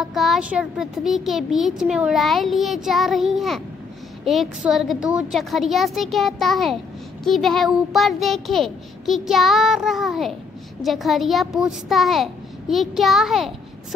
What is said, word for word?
आकाश और पृथ्वी के बीच में उड़ाए लिए जा रही हैं। एक स्वर्गदूत जखरिया से कहता है कि वह ऊपर देखे कि क्या आ रहा है। जखरिया पूछता है, ये क्या है?